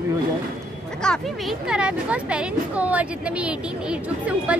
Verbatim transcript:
हो जाए। तो काफ़ी वेट करा है बिकॉज पेरेंट्स को और जितने भी अठारह एज ग्रुप से ऊपर